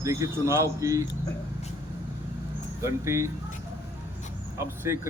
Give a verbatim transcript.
देखिए, चुनाव की घंटी अब से